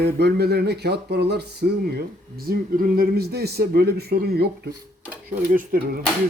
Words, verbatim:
bölmelerine kağıt paralar sığmıyor. Bizim ürünlerimizde ise böyle bir sorun yoktur. Şöyle gösteriyorum.